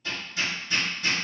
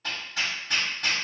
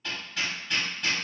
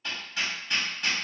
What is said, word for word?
(no speech)